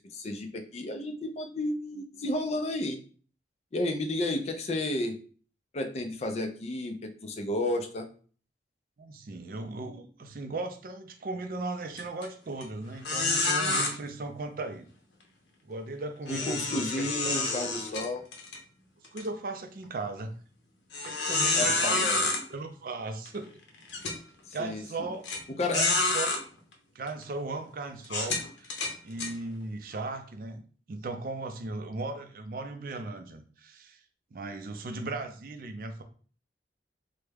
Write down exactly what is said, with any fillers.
Sergipe aqui, a gente pode ir desenrolando aí. E aí, me diga aí, o que é que você pretende fazer aqui? O que é que você gosta? Sim, eu, eu assim, gosto de comida nordestina, eu gosto de todas, né? Então não tenho restrição quanto a isso. Gosto desde da comida. Um cuscuzinho, um caldo de sol. Cuscuz eu faço aqui em casa. Comida eu não faço. Carne de sol. O cara... Carne de sol, eu amo carne de sol. E charque, né? Então, como assim, eu moro, eu moro em Uberlândia, mas eu sou de Brasília e minha família